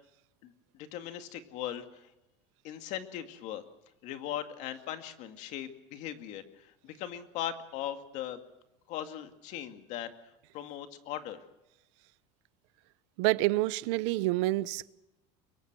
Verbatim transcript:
deterministic world, incentives work, reward and punishment shape behavior, becoming part of the causal chain that promotes order. But emotionally, humans